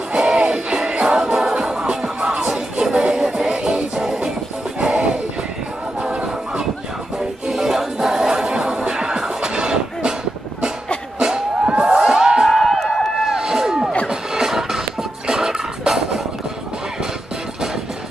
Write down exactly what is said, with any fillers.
Hey, come on, chicken with the agent. Hey, come on, break it on down.